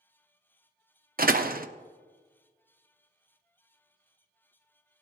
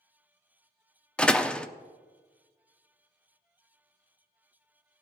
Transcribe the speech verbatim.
(no speech)